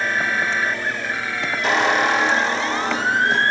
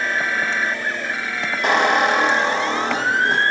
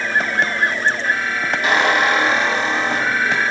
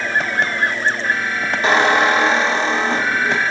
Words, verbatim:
(no speech)